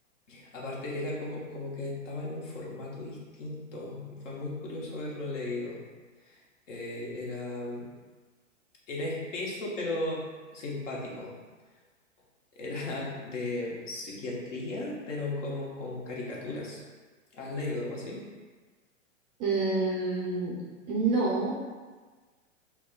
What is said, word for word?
Aparte era como, como que estaba en un formato distinto. Fue muy curioso haberlo leído. Eh, era, era espeso pero simpático. Era de psiquiatría, pero como con caricaturas. ¿Has leído algo así? Em, no,